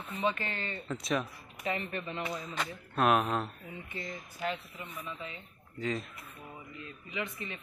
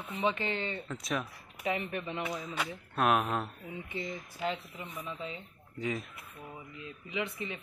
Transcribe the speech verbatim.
कुंभा के अच्छा टाइम पे बना हुआ है मंदिर। हाँ हाँ उनके छाया चित्र में बना था ये जी। और ये पिलर्स के लिए